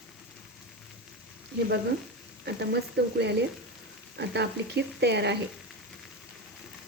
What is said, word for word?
हे बघा आता मस्त उकळी आली. आता आपली खीर तयार आहे.